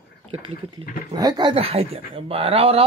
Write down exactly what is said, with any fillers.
कितली कितली नाही काय तर हाय त्या राव राव